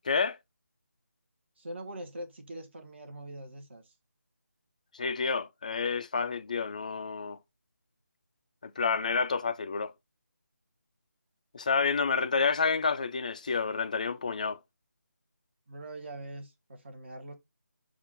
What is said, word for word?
¿Qué? Suena buen strat si quieres farmear movidas de esas. Sí, tío. Es fácil, tío. No... El plan era todo fácil, bro. Estaba viendo, me rentaría que saquen calcetines, tío. Me rentaría un puñado. Bro, ya ves, para farmearlo.